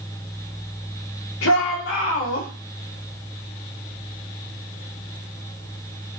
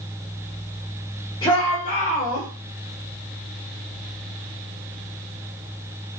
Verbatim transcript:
Come on.